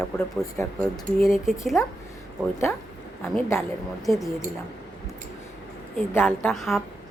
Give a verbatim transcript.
করে পরিষ্কার করে ধুয়ে রেখেছিলাম ওইটা আমি ডালের মধ্যে দিয়ে দিলাম। এই ডালটা হাফ